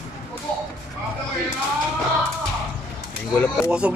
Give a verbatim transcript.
Minggu lepas